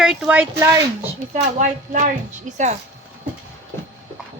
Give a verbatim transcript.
White large. Isa. White large. Isa.